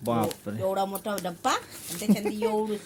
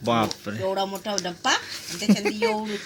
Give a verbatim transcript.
बापरे एवढा मोठा डब्बा आणि त्याच्यात एवढं